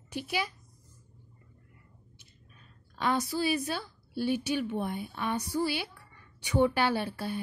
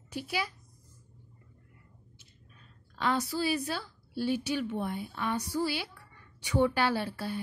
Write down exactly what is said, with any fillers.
ठीक है। आंसू इज अ लिटिल बॉय, आंसू एक छोटा लड़का है।